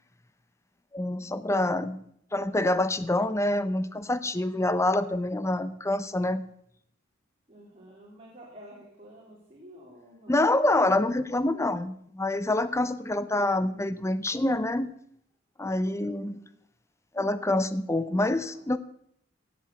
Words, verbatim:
Hum, Só para para não pegar batidão, né? Muito cansativo. E a Lala também, ela cansa, né? Aham. Mas ela, ela reclama assim ou não? Não, não, ela não reclama, não. Mas ela cansa porque ela tá meio doentinha, né? Aí ela cansa um pouco. Mas